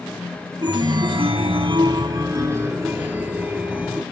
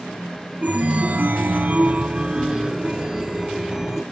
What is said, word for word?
(no speech)